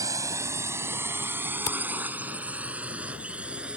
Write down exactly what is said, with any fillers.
(no speech)